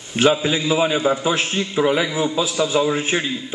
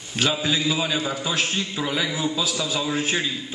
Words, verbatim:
dla pielęgnowania wartości, które legły u podstaw założycieli